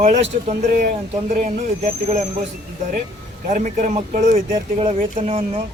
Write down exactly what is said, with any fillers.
ಬಹಳಷ್ಟು ತೊಂದರೆ ತೊಂದರೆಯನ್ನು ವಿದ್ಯಾರ್ಥಿಗಳು ಅನುಭವಿಸುತ್ತಿದ್ದಾರೆ. ಕಾರ್ಮಿಕರ ಮಕ್ಕಳು ವಿದ್ಯಾರ್ಥಿಗಳ ವೇತನವನ್ನು